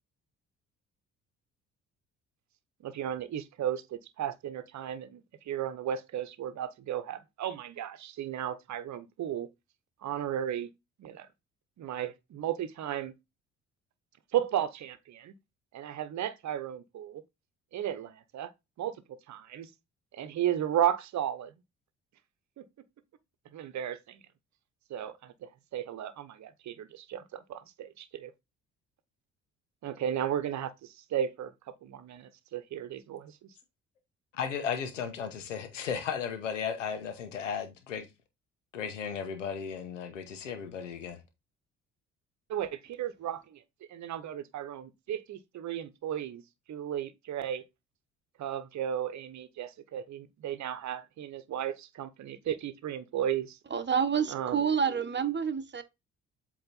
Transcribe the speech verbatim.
If you're on the East Coast, it's past dinner time, and if you're on the West Coast, we're about to go have. Oh my gosh! See now, Tyrone Poole, honorary, you know, my multi-time football champion, and I have met Tyrone Poole in Atlanta multiple times, and he is rock solid. I'm embarrassing him, so I have to say hello. Oh my God, Peter just jumped up on stage too. Okay, now we're gonna have to stay for a couple more minutes to hear these voices. I just, I just jumped on to say say hi to everybody. I, I have nothing to add. Great, great hearing everybody, and uh, great to see everybody again. By the way, Peter's rocking it, and then I'll go to Tyrone. fifty-three employees: Julie, Dre, Cove, Joe, Amy, Jessica. He they now have he and his wife's company. fifty-three employees. Oh, that was um, cool. I remember him saying.